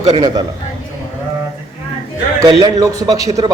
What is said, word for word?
करण्यात आला. कल्याण लोकसभा क्षेत्र